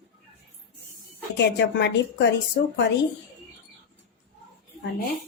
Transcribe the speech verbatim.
કેચઅપમાં deep કરીશું ફરી અને